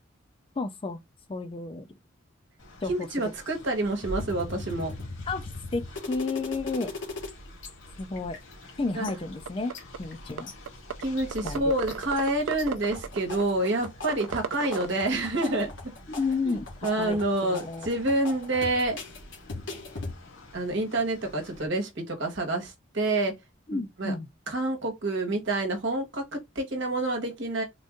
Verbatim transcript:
そうそう、そういう情キムチは報くれる。作ったりもします、私も。あ、素敵。すごい。手に入るんですね、キムチは。キムチ、材料。そう、買えるんですけど、やっぱり高いので うんうん、あ高いですよの、ね。自分で、あの、インターネットからちょっとレシピとか探して、うんまあ、うん。韓国みたいな本格的なものはできない